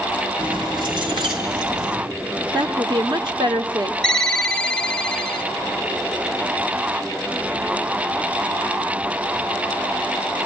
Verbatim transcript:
That will be a much better fit.